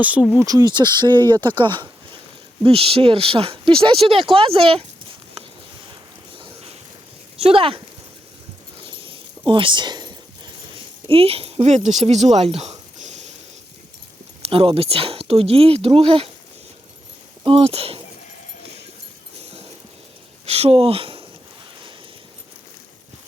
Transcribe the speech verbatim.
Освобучується шия така більш ширша. Пішли сюди, кози! Сюди! Ось. І виднося візуально робиться. Тоді друге, от, що